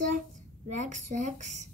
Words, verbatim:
Wax, wax.